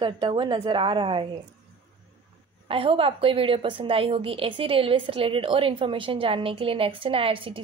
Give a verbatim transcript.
करता हुआ नज़र आ रहा है। आई होप आपको ये वीडियो पसंद आई होगी। ऐसी रेलवे से रिलेटेड और इन्फॉर्मेशन जानने के लिए next in I R C T